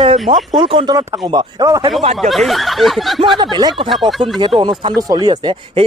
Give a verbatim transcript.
মই ফুল কণ্ট্ৰলত থাকোঁ বাৰু এইবাৰ সেইটো বাদ দিয়ক। সেই মই এটা বেলেগ কথা কওকচোন, যিহেতু অনুষ্ঠানটো চলি আছে। সেই